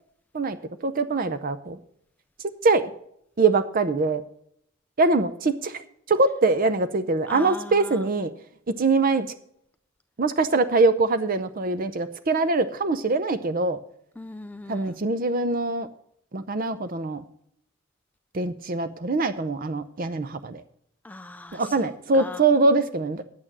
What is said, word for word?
都内っていうか東京都内だからこうちっちゃい家ばっかりで、屋根もちっちゃいちょこって屋根がついてる、あのスペースにいち、にまいもしかしたら太陽光発電のそういう電池がつけられるかもしれないけど、多分いちにちぶんの賄うほどの電池は取れないと思う、あの屋根の幅で。あ、分かんない、そう想像ですけどね。